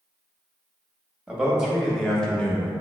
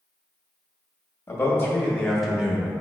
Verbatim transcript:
About three in the afternoon.